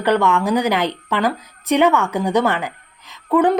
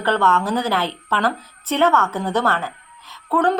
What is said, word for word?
വാങ്ങുന്നതിനായി പണം ചിലവാക്കുന്നതുമാണ്. കുടുംബ